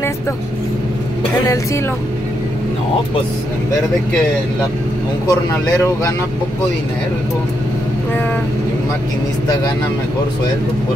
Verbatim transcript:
Esto, en el silo. No, pues en vez de que la, un jornalero gana poco dinero, hijo, ah. y un maquinista gana mejor sueldo. Pues.